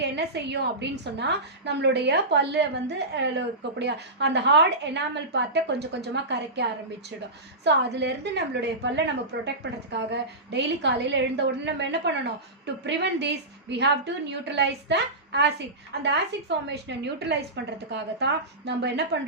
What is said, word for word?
என்ன செய்யும் அப்படின்னு சொன்னா நம்மளுடைய பல்லு வந்து இருக்கக்கூடிய அந்த ஹார்ட் எனாமல் பார்ட்டை கொஞ்சம் கொஞ்சமா கரைக்க ஆரம்பிச்சிடும். ஸோ அதுல இருந்து நம்மளுடைய பல்லை நம்ம ப்ரொடெக்ட் பண்றதுக்காக டெய்லி காலையில எழுந்த உடனே நம்ம என்ன பண்ணணும்? To prevent this we have to neutralize the acid. அந்த ஆசிட் ஃபார்மேஷனை நியூட்ரலைஸ் பண்றதுக்காக தான் நம்ம என்ன பண்றோம்?